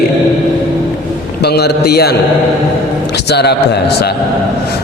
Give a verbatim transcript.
pengertian secara bahasa.